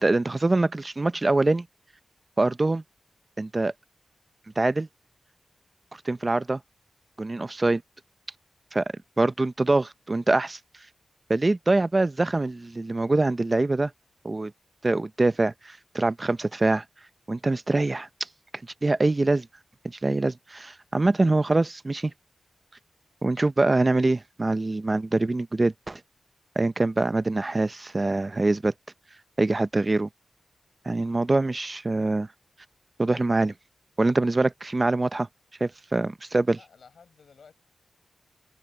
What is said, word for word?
ده ده انت خاصة انك الماتش الاولاني في ارضهم، انت متعادل، كورتين في العارضة، جونين اوف سايد، فبرضه انت ضاغط وانت احسن. فليه تضيع بقى الزخم اللي اللي موجود عند اللعيبة ده وت- وتدافع، تلعب بخمسة دفاع وانت مستريح؟ ما كانش ليها اي لازمة، ما كانش ليها اي لازمة. عامة هو خلاص مشي، ونشوف بقى هنعمل ايه مع ال- مع المدربين الجداد. ايا كان بقى عماد النحاس آه، هيثبت، هيجي حد غيره. يعني الموضوع مش آه، واضح له معالم، ولا انت بالنسبة لك في معالم واضحة شايف آه، مستقبل؟ لا لحد دلوقتي